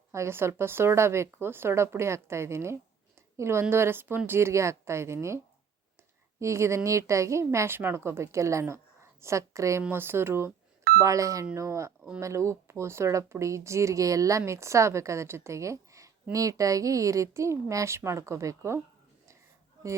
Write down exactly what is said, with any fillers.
ಹಾಗೆ ಸ್ವಲ್ಪ ಸೋಡಾ ಬೇಕು, ಸೋಡಾ ಪುಡಿ ಹಾಕ್ತಾಯಿದ್ದೀನಿ. ಇಲ್ಲಿ ಒಂದೂವರೆ ಸ್ಪೂನ್ ಜೀರಿಗೆ ಹಾಕ್ತಾಯಿದ್ದೀನಿ. ಈಗ ಇದು ನೀಟಾಗಿ ಮ್ಯಾಶ್ ಮಾಡ್ಕೋಬೇಕೆಲ್ಲನೂ. ಸಕ್ಕರೆ, ಮೊಸರು, ಬಾಳೆಹಣ್ಣು, ಆಮೇಲೆ ಉಪ್ಪು, ಸೋಡಾ ಪುಡಿ, ಜೀರಿಗೆ ಎಲ್ಲ ಮಿಕ್ಸ್ ಆಗಬೇಕು. ಅದ್ರ ಜೊತೆಗೆ ನೀಟಾಗಿ ಈ ರೀತಿ ಮ್ಯಾಶ್ ಮಾಡ್ಕೋಬೇಕು.